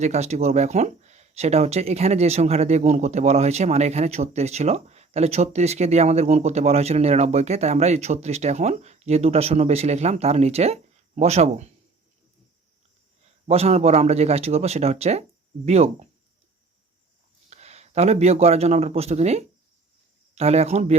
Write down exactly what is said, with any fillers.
যে কাজটি করব এখন সেটা হচ্ছে এখানে যে সংখ্যাটা দিয়ে গুণ করতে বলা হয়েছে, মানে এখানে ছত্রিশ ছিল, তাহলে ছত্রিশকে দিয়ে আমাদের গুণ করতে বলা হয়েছিল নিরানব্বইকে, তাই আমরা এই ছত্রিশটা এখন যে দুটা শূন্য বেশি লিখলাম তার নিচে বসাবো। বসানোর পর আমরা যে কাজটি করব সেটা হচ্ছে বিয়োগ। তাহলে বিয়োগ করার জন্য আমরা প্রস্তুতি নিই। তাহলে এখন